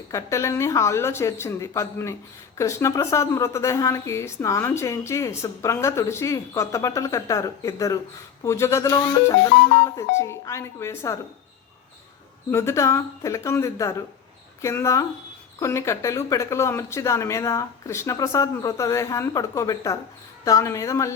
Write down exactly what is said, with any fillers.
కట్టెలన్నీ హాల్లో చేర్చింది పద్మిని. కృష్ణప్రసాద్ మృతదేహానికి స్నానం చేయించి శుభ్రంగా తుడిచి కొత్త బట్టలు కట్టారు ఇద్దరు. పూజ గదిలో ఉన్న చందనమాల తెచ్చి ఆయనకి వేశారు. నుదుట తిలకం దిద్దారు. కింద కొన్ని కట్టెలు పిడకలు అమర్చి దాని మీద కృష్ణప్రసాద్ మృతదేహాన్ని పడుకోబెట్టారు. దాని మీద మళ్ళీ